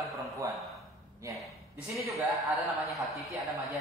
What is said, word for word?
perempuan. Ya. Di sini juga ada namanya hakiki, ada majaz.